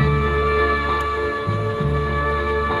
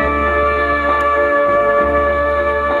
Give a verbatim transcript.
(no speech)